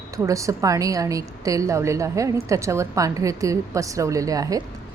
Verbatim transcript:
थोडंसं पाणी आणि तेल लावलेलं आहे आणि त्याच्यावर पांढरे तीळ पसरवलेले आहेत.